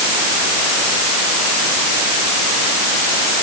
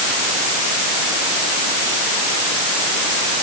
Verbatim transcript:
(no speech)